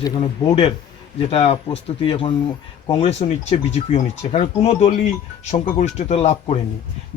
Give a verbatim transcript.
যেখানে বোর্ডের যেটা প্রস্তুতি এখন কংগ্রেসও নিচ্ছে, বিজেপিও নিচ্ছে, এখানে কোনো দলই সংখ্যাগরিষ্ঠতা লাভ করেনি।